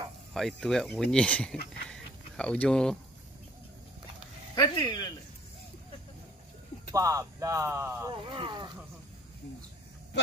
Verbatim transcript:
Oh, itu ya bunyi kat ujung. Pap dah.